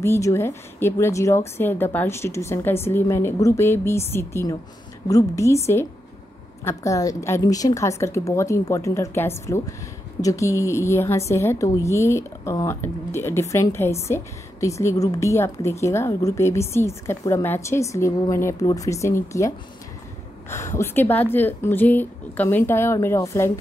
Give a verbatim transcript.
B जो है ये पूरा जीरोक्स है द पार्क इंस्टीट्यूशन का, इसलिए मैंने ग्रुप ए बी सी तीनों। ग्रुप डी से आपका एडमिशन खास करके बहुत ही इंपॉर्टेंट और कैश फ्लो जो कि यहाँ से है तो ये डिफरेंट है इससे, तो इसलिए ग्रुप डी आप देखिएगा। और ग्रुप ए बी सी इसका पूरा मैच है, इसलिए वो मैंने अपलोड फिर से नहीं किया। उसके बाद मुझे कमेंट आया और मेरे ऑफलाइन